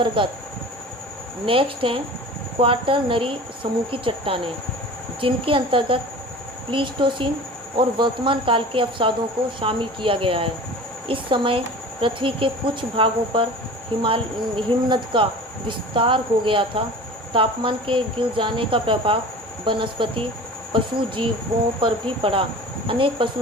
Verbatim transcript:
अंतर्गत नेक्स्ट हैं क्वाटरनरी समूह की चट्टानें, जिनके अंतर्गत प्लीस्टोसीन और वर्तमान काल के अवसादों को शामिल किया गया है। इस समय पृथ्वी के कुछ भागों पर हिमाल हिमनद का विस्तार हो गया था। तापमान के गिर जाने का प्रभाव वनस्पति पशु जीवों पर भी पड़ा। अनेक पशु